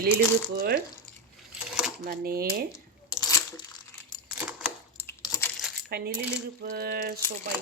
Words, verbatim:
লিলির উপর মানে ফাইনালি লিলির উপর সবাই